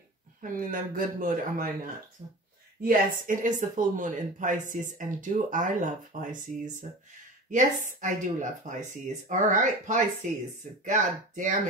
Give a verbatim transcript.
I'm in a good mood, am I not? Yes, it is the full moon in Pisces, and do I love Pisces? Yes, I do love Pisces. All right, Pisces, God damn it.